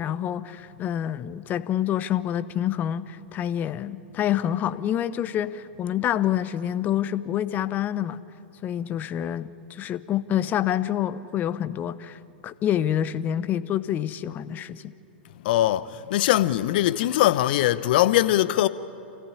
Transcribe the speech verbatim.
然后嗯，在工作生活的平衡，它也它也很好，因为就是我们大部分时间都是不会加班的嘛，所以就是就是工呃下班之后会有很多业余的时间可以做自己喜欢的事情。哦，那像你们这个精算行业主要面对的客户